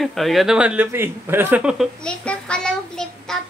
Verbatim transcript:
Ay ka naman, Luffy. Flip top ka lang, flip top.